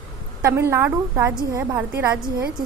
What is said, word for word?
तमिलनाडु राज्य है, भारतीय राज्य है